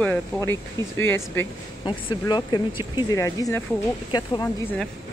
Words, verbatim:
pour les prises U S B. Donc ce bloc multiprise il est à dix-neuf euros quatre-vingt-dix-neuf.